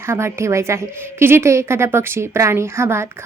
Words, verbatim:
हा भात ठेवायचा आहे की जिथे एखादा पक्षी प्राणी हा भात